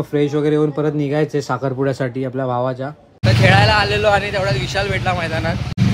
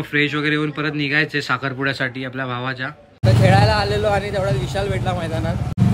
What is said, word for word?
Fresh वगैरे होऊन परत निघायचे साखरपुड्यासाठी आपल्या भावाच्या. तर खेळायला आलेलो आणि तेवढ्यात विशाल भेटला मैदानात.